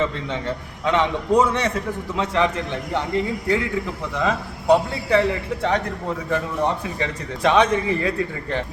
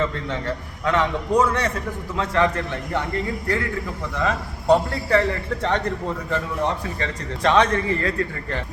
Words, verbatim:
அப்படின்னாங்க. ஆனால் அங்கே போனோன்னா என் செட்டில் சுத்தமாக சார்ஜர் இல்லை. இங்கே அங்கே எங்கேயும் தேடிட்டு இருக்கப்போ தான் பப்ளிக் டாய்லெட்டில் சார்ஜர் போடுறதுக்கான ஒரு ஆப்ஷன் கிடைச்சிது. சார்ஜர் இங்கே ஏற்றிட்டு இருக்கேன்.